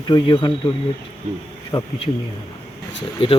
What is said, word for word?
তো ওখানে তৈরি হচ্ছে সব কিছু নিয়ে হবে। আচ্ছা, এটা